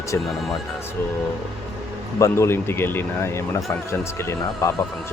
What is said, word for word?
వచ్చిందనమాట. సో బంధువుల ఇంటికి వెళ్ళినా, ఏమైనా ఫంక్షన్స్కి వెళ్ళినా, పాప ఫంక్షన్